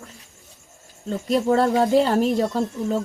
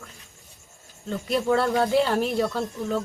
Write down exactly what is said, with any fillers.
লুকিয়ে পড়ার বাদে আমি যখন লোক